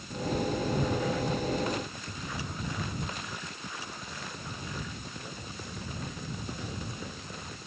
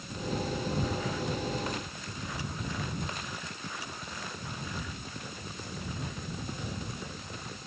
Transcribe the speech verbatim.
(no speech)